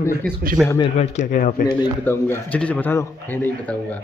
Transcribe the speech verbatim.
किस खुशी में हमें इनवाइट किया गया यहाँ पे? मैं नहीं बताऊंगा। जल्दी से बता दो। मैं नहीं बताऊंगा।